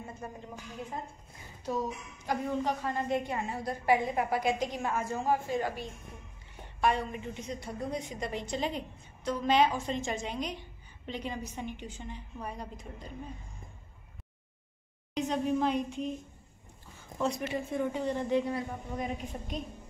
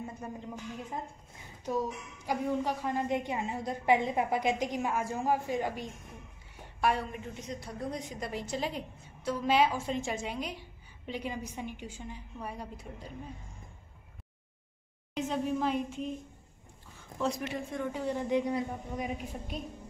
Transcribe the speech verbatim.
मतलब मेरी मम्मी के साथ। तो अभी उनका खाना दे के आना है उधर। पहले पापा कहते कि मैं आ जाऊँगा, फिर अभी आए होंगे ड्यूटी से, थक गए, सीधा वहीं चले गए, तो मैं और सनी चल जाएंगे। लेकिन अभी सनी ट्यूशन है, वो आएगा अभी थोड़ी देर में। अभी मैं आई थी हॉस्पिटल से, रोटी वगैरह दे के मेरे पापा वगैरह की सबकी।